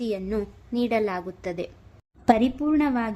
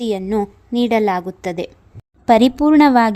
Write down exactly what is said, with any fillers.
ನೀಡಲಾಗುತ್ತದೆ. ಪರಿಪೂರ್ಣವಾಗಿ